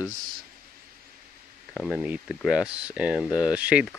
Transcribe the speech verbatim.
come and eat the grass, and uh, shade